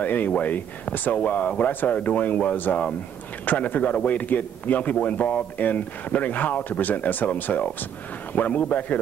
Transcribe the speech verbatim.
Anyway, so uh, what I started doing was um, trying to figure out a way to get young people involved in learning how to present and sell themselves. When I moved back here to